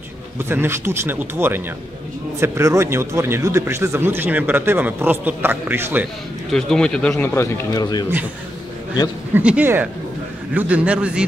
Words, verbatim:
Бо це не штучне утворення, це природне утворення. Люди прийшли за внутрішніми імперативами, просто так прийшли. Тобто, думаєте, навіть на праздники не роз'їдуться? Ні? Ні. Люди не роз'їдуться.